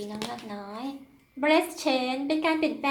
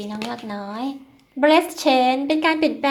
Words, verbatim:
น้องรักน้อย breast change เป็นการเปลี่ยนแปลง